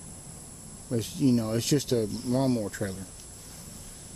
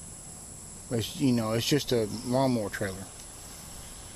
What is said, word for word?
It's, you know, it's just a lawnmower trailer.